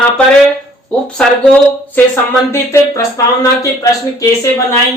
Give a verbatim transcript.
यहाँ पर उपसर्गों से संबंधित प्रस्तावना के प्रश्न कैसे बनाएंगे।